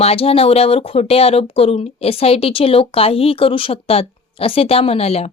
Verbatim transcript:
माझ्या नवऱ्यावर खोटे आरोप करून एस आय टीचे लोक काहीही करू शकतात असे त्या म्हणाल्या.